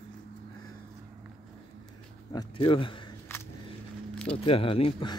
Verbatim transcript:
Aterro, só terra limpa.